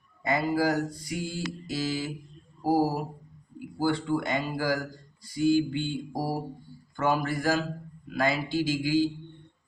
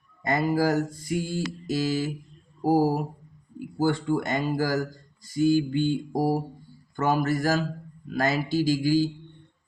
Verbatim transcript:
angle C A O equals to angle C B O from region ninety degree